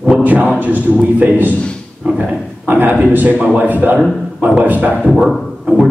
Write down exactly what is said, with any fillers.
what challenges do we face? Okay, I'm happy to say my wife's better. My wife's back to work, and we're